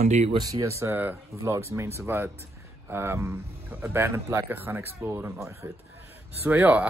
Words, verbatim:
Die Oorsee se vlogs, mense wat um, abandoned plekke gaan explore en daai goed. So ja,